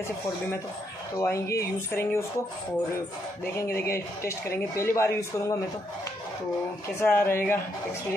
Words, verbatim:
ऐसे four B में तो तो आएंगे, यूज़ करेंगे उसको और देखेंगे, देखिए टेस्ट करेंगे। पहली बार यूज़ करूँगा मैं तो तो कैसा रहेगा एक्सपीरियंस।